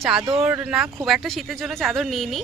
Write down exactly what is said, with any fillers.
চাদর না, খুব একটা শীতের জন্য চাদর নিইনি।